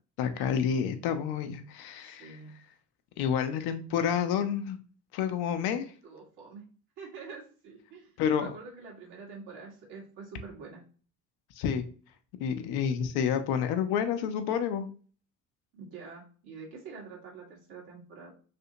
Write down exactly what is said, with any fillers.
Está caleta, po, ya. Sí, Igual la temporada dos fue como mes, estuvo fome. Sí, me pero acuerdo que la primera temporada es- eh, fue súper buena. sí. Y, y se iba a poner buena, se supone, po. Ya, ¿y de qué se irá a tratar la tercera temporada?